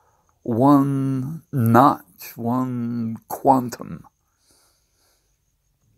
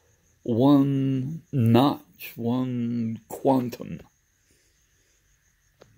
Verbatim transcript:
one notch, one quantum.